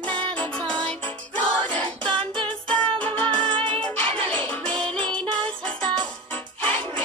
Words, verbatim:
melon time. Gordon thunders down the line. Emily really knows her stuff. Henry